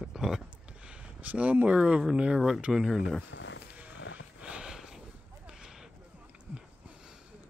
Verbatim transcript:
Somewhere over in there, right between here and there.